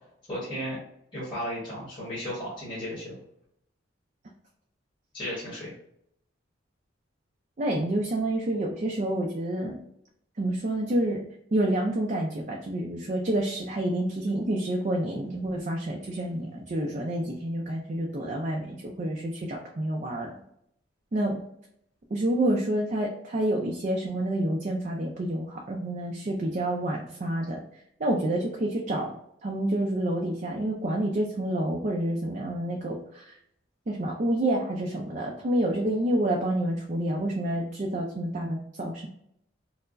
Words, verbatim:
昨天又发了一张，说没修好，今天接着修，这也挺水。那也就相当于说，有些时候我觉得怎么说呢，就是有两种感觉吧。就比如说这个事，他已经提前预知过你你会发生，就像你啊，就是说那几天就干脆就躲在外面去，或者是去找朋友玩儿。那如果说他他有一些什么那个邮件发的也不友好，然后呢是比较晚发的，那我觉得就可以去找他们，就是楼底下，因为管理这层楼或者是怎么样的那个那什么物业还是什么的，他们有这个义务来帮你们处理啊，为什么要制造这么大的噪声？